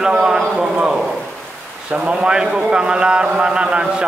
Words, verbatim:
Lawan ko mo sa mamail ko kangalar mananan